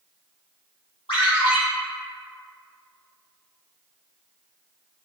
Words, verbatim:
(no speech)